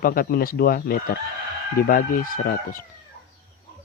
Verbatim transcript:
pangkat minus dua meter dibagi seratus.